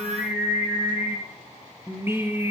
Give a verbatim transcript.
me